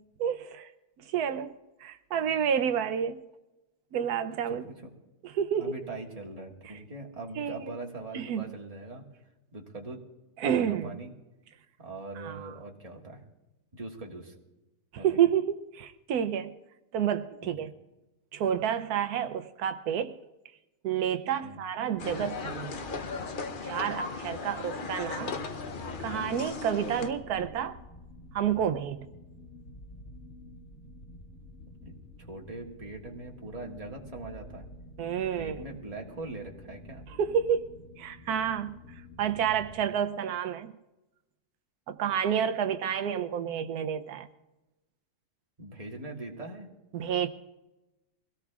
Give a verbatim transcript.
चलो अभी मेरी बारी है। गुलाब अच्छा जामुन। पूछो। अभी टाई चल रहा है, ठीक है। अब अब ठीक वाला सवाल तो पता चल जाएगा। दूध का दूध, पानी का है। पानी, और और क्या होता है, जूस का जूस। बताइए। ठीक है। तो बत ठीक है। छोटा सा है उसका पेट, लेता हम्म सारा जगत समेट। चार अक्षर का उसका नाम, कहानी कविता भी करता हमको भेंट। छोटे पेट में पूरा जगत समा जाता है। पेट हम्म। में ब्लैक होल ले रखा है क्या? हाँ। और चार अक्षर का उसका नाम है, और कहानी और कविताएं भी हमको भेंट में देता है। भेजने देता है? भेंट।